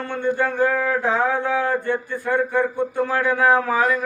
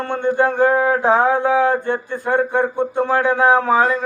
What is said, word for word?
ಮುಂದಿದ್ದಂಗ ಢಾಲ ಜತ್ತಿ ಸರ್ಕರ್ ಕುತ್ತು ಮಾಡ್ಯಾನ ಮಾಳಿಂಗ